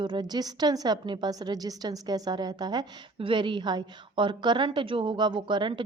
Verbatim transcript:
जो रेजिस्टेंस है अपने पास, रेजिस्टेंस कैसा रहता है, वेरी हाई। और करंट जो होगा वो करंट